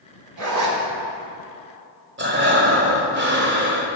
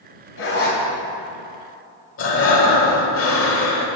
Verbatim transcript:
(no speech)